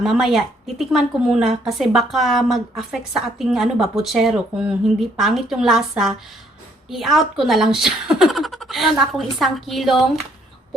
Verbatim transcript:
mamaya titikman ko muna kasi baka mag-affect sa ating ano ba, putsero. Kung hindi pangit yung lasa, i-out ko na lang siya. Meron akong isang kilong